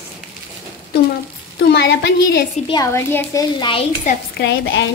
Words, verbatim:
तुम तुम्हाला पण ही रेसिपी आवडली असेल, लाईक, सबस्क्राईब अँड